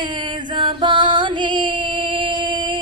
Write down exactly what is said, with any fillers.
ज़बाने